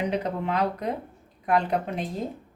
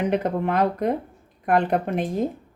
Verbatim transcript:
ரெண்டு கப்பு மாவுக்கு கால் கப்பு நெய்,